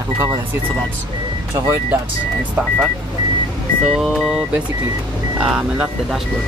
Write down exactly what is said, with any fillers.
to cover the seat so that to avoid dirt and stuff. Eh? So basically, um, and that's the dashboard.